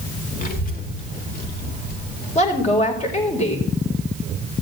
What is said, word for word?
Let him go after Andy.